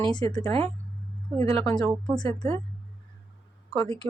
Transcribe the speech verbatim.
தண்ணி சேர்த்துக்கிறேன். இதில் கொஞ்சம் உப்பும் சேர்த்து கொதிக்க